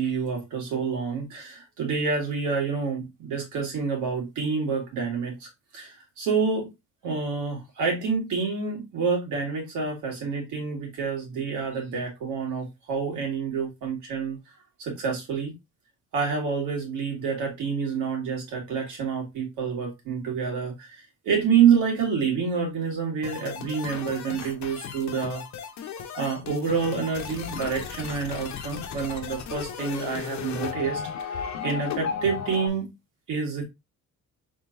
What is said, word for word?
You after so long today as we are you know discussing about teamwork dynamics. So uh, I think teamwork dynamics are fascinating because they are the backbone of how any group function successfully. I have always believed that a team is not just a collection of people working together. It means like a living organism where every member contributes to the uh, overall energy, direction, and outcome. One of the first things I have noticed in effective team is